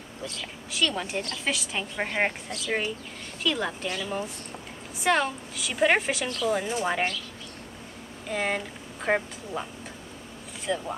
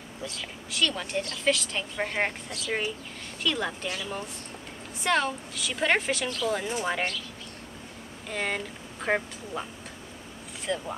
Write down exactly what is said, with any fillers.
with her. She wanted a fish tank for her accessory. She loved animals. So she put her fishing pole in the water and kerplump, the water.